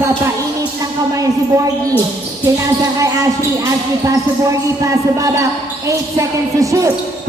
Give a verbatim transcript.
Papainit ng kamay si Borgie. Sinasa kay Ashley. Ashley pass to Borgie. Pass to Baba. eight seconds to shoot.